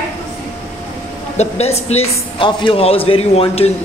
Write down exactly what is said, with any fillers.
The best place of your house where you want to